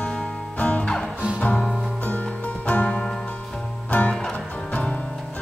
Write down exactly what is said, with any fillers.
(no speech)